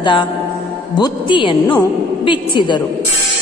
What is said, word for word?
ಬುತ್ತಿಯನ್ನು ಬಿಚ್ಚಿದರು.